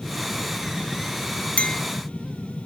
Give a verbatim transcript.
(no speech)